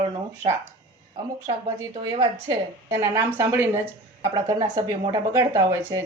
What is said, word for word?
નું શાક. અમુક શાકભાજી તો એવા જ છે એના નામ સાંભળીને જ આપણા ઘરના સભ્યો મોઢા બગાડતા હોય છે.